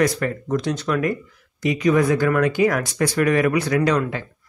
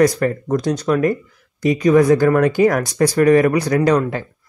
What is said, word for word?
Specified. గుర్తుంచుకోండి, PQ bus దగ్గర మనకి అన్స్పెసిఫైడ్ వేరియబుల్స్ రెండే ఉంటాయి.